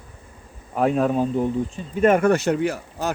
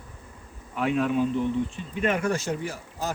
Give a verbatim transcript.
Aynı harmanda olduğu için. Bir de arkadaşlar bir